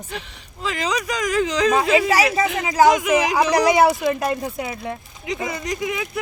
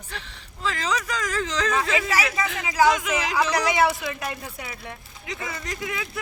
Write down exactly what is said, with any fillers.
મને વધારે ગમે ટાઈમ થશે ને એટલે આવશે આપણે લઈ આવશું ટાઈમ થશે એટલે દીકરો દીકરી